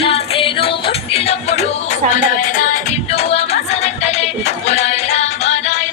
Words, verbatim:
నేను పుట్టినప్పుడు